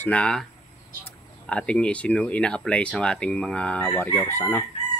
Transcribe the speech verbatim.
na ating isinu ina-apply sa ating mga warriors, ano.